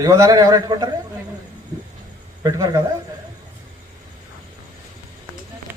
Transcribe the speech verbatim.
యోధాలను ఎవరు పెట్టుకుంటారు? పెట్టుకోరు కదా.